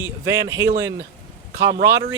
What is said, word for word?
Van Halen camaraderie.